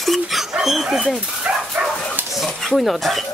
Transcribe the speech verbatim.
Vem, que bem. Fui, não.